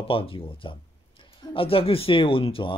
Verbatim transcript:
报纸五站，啊，再去洗温泉。